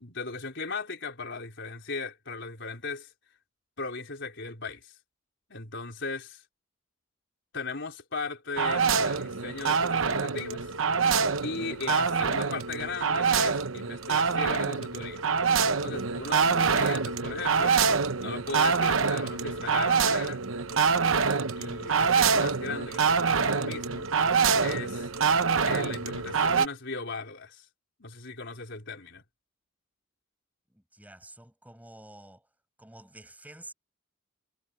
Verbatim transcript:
de educación climática para la diferencia, para las diferentes provincias de aquí del país. Entonces, tenemos parte de diseño de y la parte grande investigación de turismo. Por ejemplo, no lo puedo unas biobardas. No sé si conoces el término. Ya, son como, como defensa